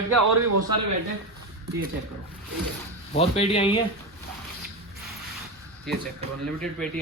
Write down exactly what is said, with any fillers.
और भी बहुत सारे बैट हैं, ये चेक करो, बहुत पेटी आई है, ये चेक करो, अनलिमिटेड पेटी।